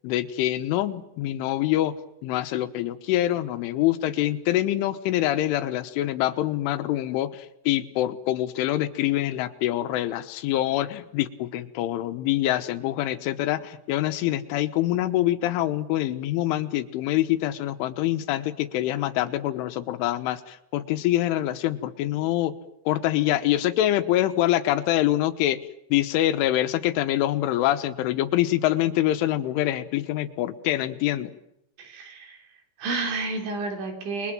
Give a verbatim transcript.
de que no, mi novio no hace lo que yo quiero, no me gusta, que en términos generales las relaciones va por un mal rumbo y por como usted lo describe es la peor relación, discuten todos los días, se empujan, etcétera, y aún así está ahí como unas bobitas aún con el mismo man que tú me dijiste hace unos cuantos instantes que querías matarte porque no lo soportabas más. ¿Por qué sigues en la relación? ¿Por qué no cortas y ya? Y yo sé que me puedes jugar la carta del uno que dice reversa que también los hombres lo hacen, pero yo principalmente veo eso en las mujeres. Explícame por qué, no entiendo. Ay, la verdad que